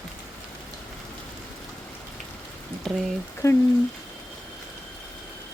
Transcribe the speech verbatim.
dragon